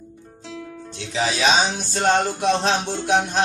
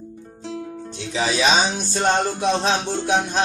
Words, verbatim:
Jika yang selalu kau hamburkan